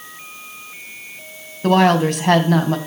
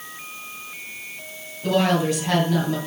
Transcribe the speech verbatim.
The Wilders had not much